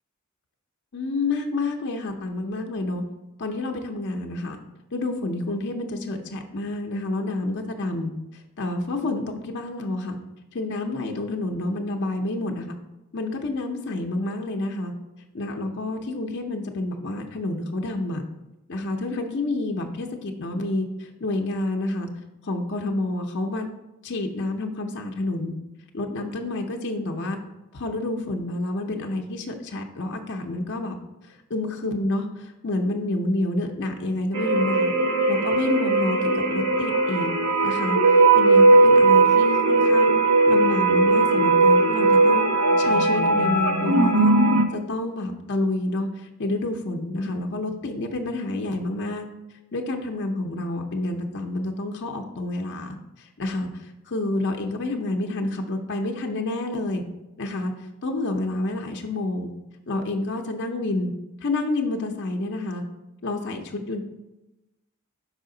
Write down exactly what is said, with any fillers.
อืม มาก ๆ เลยค่ะ ต่างมาก ๆ เลยเนาะ ตอนที่เราไปทำงานน่ะค่ะ ฤดูฝนที่กรุงเทพมันจะเฉอะแฉะมากนะคะ แล้วน้ำก็จะดำ แต่ว่าฝนตกที่บ้านเราอะค่ะ ถึงน้ำไหลตรงถนนเนาะ มันระบายไม่หมดอะค่ะ มันก็เป็นน้ำใสมาก ๆ เลยนะคะ นะ แล้วก็ที่กรุงเทพมันจะเป็นแบบว่าถนนเขาดำอะนะคะ ทั้ง ๆ ที่มีแบบเทศกิจเนาะ มีหน่วยงานน่ะค่ะของ กทม. เขามาฉีดน้ำทำความสะอาดถนน รดน้ำต้นไม้ก็จริง แต่ว่าพอฤดูฝนมาแล้ว มันเป็นอะไรที่เฉอะแฉะ แล้วอากาศมันก็แบบอึมครึมเนาะ เหมือนมันเหนียว ๆ เหนอะหนะยังไงก็ไม่รู้นะคะ แล้วก็ไม่รวมเนาะเกี่ยวกับรถติดอีกนะคะ อันเนี้ยก็เป็นอะไรที่ค่อนข้างลำบากมาก ๆ สำหรับการที่เราจะต้องใช้ชีวิตอยู่ในเมืองกรุง แล้วก็จะต้องแบบตะลุยเนาะในฤดูฝนนะคะ แล้วก็รถติดเนี่ยเป็นปัญหาใหญ่มาก ๆ ด้วยการทำงานของเราอะเป็นงานประจำ มันจะต้องเข้าออกตรงเวลานะคะ คือเราเองก็ไปทำงานไม่ทัน ขับรถไปไม่ทันแน่ ๆ เลยนะคะ ต้องเผื่อเวลาไว้หลายชั่วโมง เราเองก็จะนั่งวิน ถ้านั่งวินมอเตอร์ไซค์เนี่ยนะคะ เราใส่ชุดยู